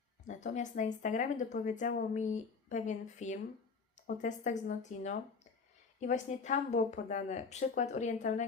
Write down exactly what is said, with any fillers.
Natomiast na Instagramie dopowiedziało mi pewien film o testach z Notino i właśnie tam było podane przykład orientalnego